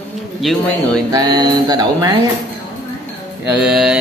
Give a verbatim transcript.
với mấy người người ta người ta đổi máy á. Rồi